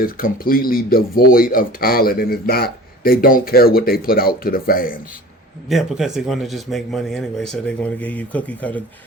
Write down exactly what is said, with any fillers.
is completely devoid of talent, and it's not. They don't care what they put out to the fans. Yeah, because they're going to just make money anyway, so they're going to give you cookie cutter